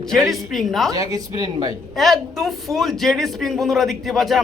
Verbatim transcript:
JD spring না, Jack spring ভাই, একদম ফুল জেডি স্প্রিং বন্ধুরা দেখতে পাচ্ছেন।